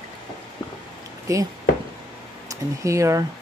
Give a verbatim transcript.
Okay, and here